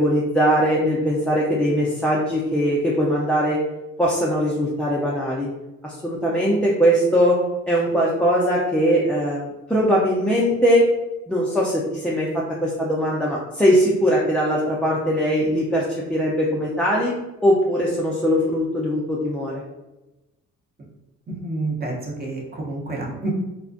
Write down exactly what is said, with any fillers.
nel pensare che dei messaggi che che puoi mandare possano risultare banali. Assolutamente questo è un qualcosa che, ehm, probabilmente non so se ti sei mai fatta questa domanda, ma sei sicura che dall'altra parte lei li percepirebbe come tali, oppure sono solo frutto di un tuo timore? Mh-mh, penso che comunque no.